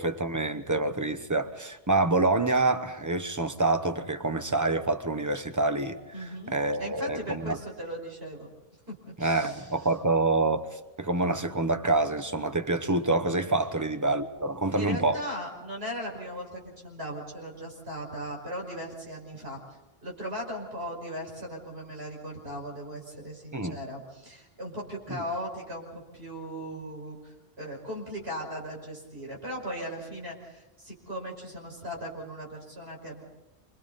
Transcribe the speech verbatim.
Perfettamente, Patrizia. Ma a Bologna io ci sono stato perché, come sai, ho fatto l'università lì. Mhm. Eh, E infatti È per come questo una, te lo dicevo. eh, ho fatto, è come una seconda casa, insomma. Ti è piaciuto? Cosa hai fatto lì di bello? In Raccontami un po'. realtà non era la prima volta che ci andavo, c'ero già stata, però diversi anni fa. L'ho trovata un po' diversa da come me la ricordavo, devo essere Mm, sincera. È un po' più mm, caotica, un po' più eh, complicata da gestire, però poi alla fine, siccome ci sono stata con una persona che